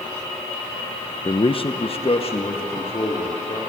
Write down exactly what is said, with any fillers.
In recent discussion with the controller,